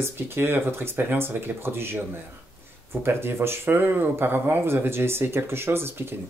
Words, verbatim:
Expliquez votre expérience avec les produits Géomère. Vous perdiez vos cheveux auparavant, vous avez déjà essayé quelque chose, expliquez-nous.